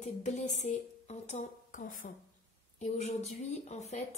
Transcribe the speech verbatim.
été blessée en tant qu'enfant. Et aujourd'hui, en fait,